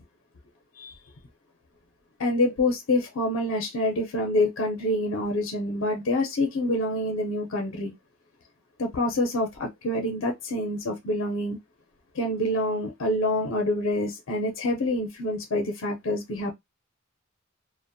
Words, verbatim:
And they post their formal nationality from their country in origin, but they are seeking belonging in the new country. The process of acquiring that sense of belonging can be long, a long arduous, and it's heavily influenced by the factors we have.